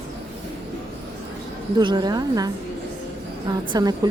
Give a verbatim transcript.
Дуже реальна. Це не культура.